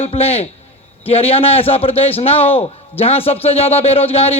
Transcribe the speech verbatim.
लें कि हरियाणा ऐसा प्रदेश ना हो जहां सबसे ज्यादा बेरोजगारी